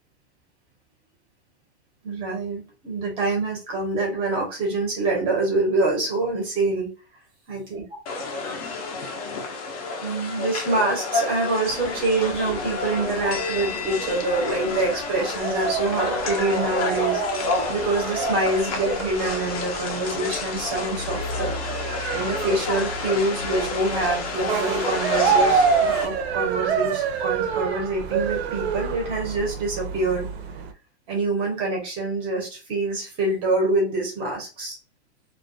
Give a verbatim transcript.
Right. The time has come that when oxygen cylinders will be also on sale, I think. These masks have also changed how people interact with each other. Like the expressions are so hard to read nowadays because the smiles get hidden and the conversations sound softer. And the facial cues which we have when we conversation, conversation, conversating with people, it has just disappeared. And human connection just feels filtered with these masks.